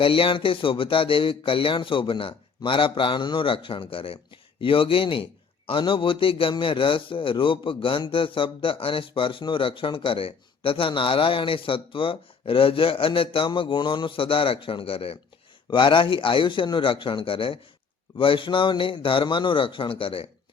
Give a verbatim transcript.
કલ્યાણથી શોભતા દેવી કલ્યાણ શોભના મારા પ્રાણનું રક્ષણ કરે. યોગીની અનુભૂતિ ગમ્ય રસ, રૂપ, ગંધ, શબ્દ અને સ્પર્શનું રક્ષણ કરે તથા નારાયણી સત્વ, રજ અને તમ ગુણોનું સદા રક્ષણ કરે. વારાહી આયુષ્યનું રક્ષણ કરે. વૈષ્ણવની ધર્મનું રક્ષણ કરે.